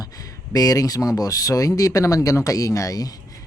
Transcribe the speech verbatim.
bearings mga boss. So hindi pa naman ganun kaingay.